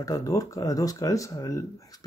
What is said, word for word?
What are those, uh, those coils? I will explain.